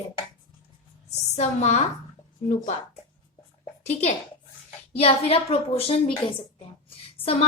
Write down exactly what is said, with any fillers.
समानुपात, ठीक है, या फिर आप प्रोपोर्शन भी कह सकते हैं। समा